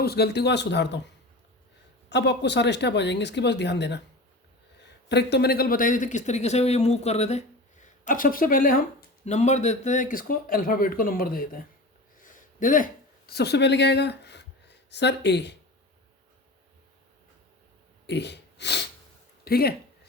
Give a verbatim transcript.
उस गलती को आज सुधारता हूँ। अब आपको सारे स्टेप आ जाएंगे, इसके बस ध्यान देना। ट्रिक तो मैंने कल बताई दी थी किस तरीके से ये मूव कर रहे थे। अब सबसे पहले हम नंबर देते हैं, किसको, अल्फ़ाबेट को नंबर दे देते हैं। दे दे तो सबसे पहले क्या आएगा सर, ए ए ठीक है।